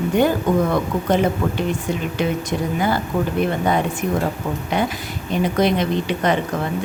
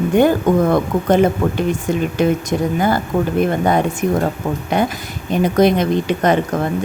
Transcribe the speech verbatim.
வந்து குக்கரில் போட்டு விசில் விட்டு வச்சுருந்தேன். கூடவே வந்து அரிசி ஊற போட்டேன். எனக்கும் எங்கள் வீட்டுக்காருக்கு வந்து